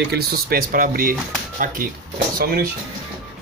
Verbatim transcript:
Aquele suspense para abrir aqui. Só um minutinho.